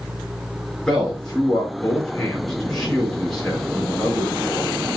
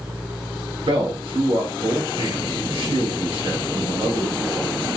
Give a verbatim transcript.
fell through a whole can to shield his head from another blow.